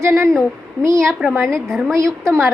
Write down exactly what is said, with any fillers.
जनांनो, मी याप्रमाणे धर्मयुक्त मार्ग